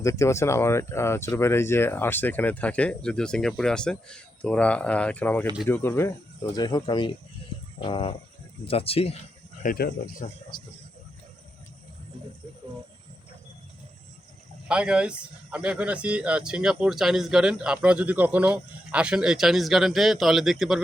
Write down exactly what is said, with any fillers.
দেখতে পাচ্ছেন আমার ছোটো ভাইরা এই যে আসছে এখানে থাকে, যদিও সিঙ্গাপুরে আসছে, তো ওরা এখানে আমাকে ভিডিও করবে। তো যাই হোক আমি যাচ্ছি এইটা আস্তে। হাই গাইস, আমি এখন আছি সিঙ্গাপুর চাইনিজ গার্ডেন। আপনারা যদি কখনো আসেন এই চাইনিজ গার্ডেনটে তাহলে দেখতে পারবেন